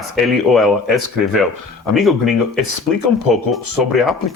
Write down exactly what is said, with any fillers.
L O L escreveu: amigo gringo, explica um pouco sobre a aplicação